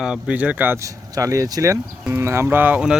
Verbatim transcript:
ব্রিজের কাজ চালিয়েছিলেন। আমরা ওনার